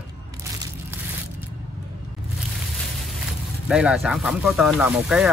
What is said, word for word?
Đây là sản phẩm có tên là một cái